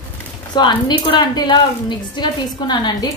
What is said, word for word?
So అన్ని కూడా అంటే ఇలా మిక్స్డ్ గా తీసుకున్నానండి.